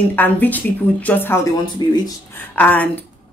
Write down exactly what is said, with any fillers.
and rich people just how they want to be rich, and